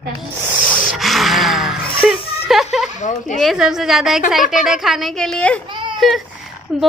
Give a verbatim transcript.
ये सबसे ज्यादा एक्साइटेड है खाने के लिए।